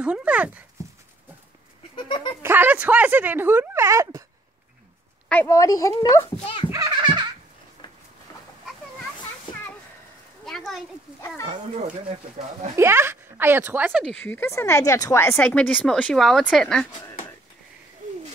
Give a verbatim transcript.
Hundvalp. Carla tror altså, det er en hundvalp. Ej, hvor er de henne nu? Ja. Jeg går ind og kigger. Nu er den efter Carla. Ja, og jeg tror altså, de hygger sig, at jeg tror altså ikke med de små chihuahua-tænder.